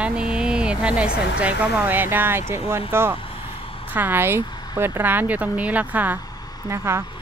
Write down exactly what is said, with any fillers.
อันนี้ท่านใดสนใจก็มาแวะได้เจ๊อ้วนก็ขายเปิดร้านอยู่ตรงนี้ละค่ะนะคะ